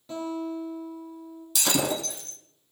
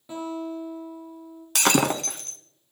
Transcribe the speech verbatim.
(no speech)